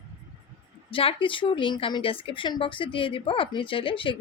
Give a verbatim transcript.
যার কিছু লিঙ্ক আমি ডেসক্রিপশন বক্সে দিয়ে দিব, আপনি চাইলে সেগুলো